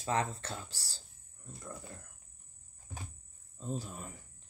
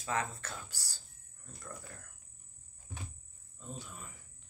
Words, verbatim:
Five of Cups. Brother. Hold on.